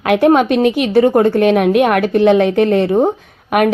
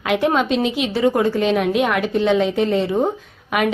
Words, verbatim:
అయితే మా పిన్నికి ఇద్దరు కొడుకులేనండి, ఆడపిల్లలు అయితే లేరు. అండ్